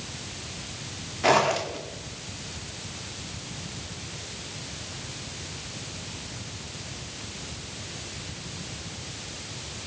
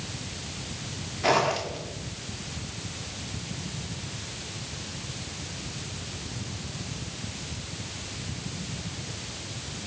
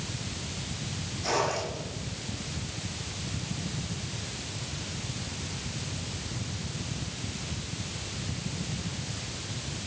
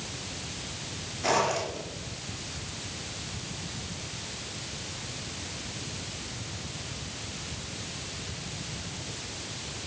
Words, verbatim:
(no speech)